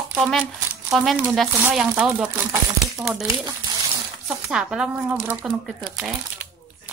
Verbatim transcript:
komen komen bunda semua yang tahu dua puluh empat episode deui lah sok capek lah ngobrol ke nu kitu teh.